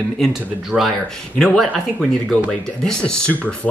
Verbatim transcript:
into the dryer. You know what? I think we need to go lay down. This is super flat.